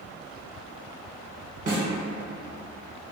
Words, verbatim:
(no speech)